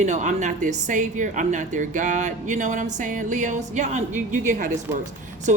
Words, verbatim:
You know, I'm not their savior. I'm not their God. You know what I'm saying, Leos? Y'all, you, you get how this works. So